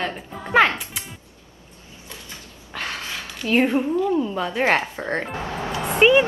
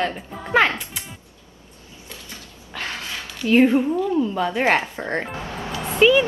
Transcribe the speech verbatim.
Come on. You mother effer. See?